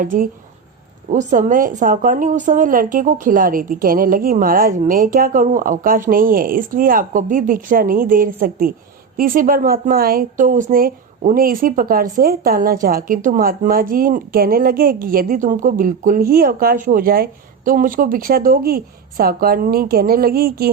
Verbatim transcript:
जी उस समय साहूकारनी उस समय लड़के को खिला रही थी। कहने लगी, महाराज मैं क्या करूं, अवकाश नहीं है, इसलिए आपको भी भिक्षा नहीं दे सकती। तीसरी बार महात्मा आए तो उसने उन्हें इसी प्रकार से टालना चाहा, किंतु महात्मा जी कहने लगे कि यदि तुमको बिल्कुल ही अवकाश हो जाए तो मुझको भिक्षा दोगी। साहूकारनी कहने लगी कि